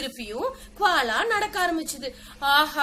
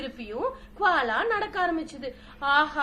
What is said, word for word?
திருப்பியும் குவாலா நடக்க ஆரம்பிச்சது. ஆஹா,